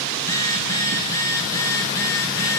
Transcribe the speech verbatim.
(no speech)